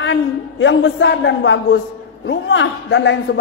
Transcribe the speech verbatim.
yang besar dan bagus, rumah dan lain sebagainya.